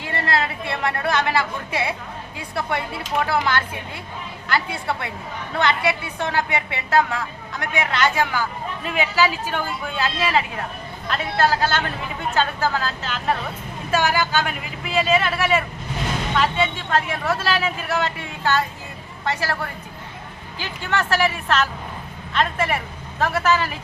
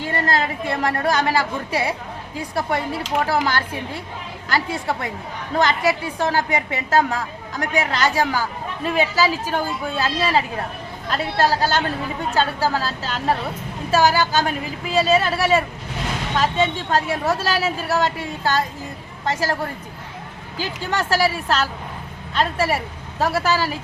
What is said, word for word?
ఈయన అడిగితే ఏమన్నాడు, ఆమె నాకు గుర్తే తీసుకుపోయింది, ఫోటో మార్చింది అని తీసుకుపోయింది. నువ్వు అట్లెట్ ఇస్తావు, నా పేరు పెంటమ్మ, ఆమె పేరు రాజమ్మ, నువ్వు ఎట్లా ఇచ్చినావు అన్నీ అని అడిగిన. అడిగితే ఆమెను వినిపించి అడుగుతామని అంటే అన్నారు. ఇంతవరకు ఆమెను వినిపించలేరు, అడగలేరు. పద్దెనిమిది పదిహేను రోజులైనా తిరగబట్టి ఈ పైసల గురించి వీటికి మస్తలేరు, ఈ సార్లు అడుగుతలేరు. దొంగతనాన్ని